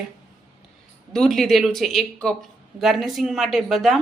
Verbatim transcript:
દૂધ લીધેલું છે એક કપ, ગાર્નિશિંગ માટે બદામ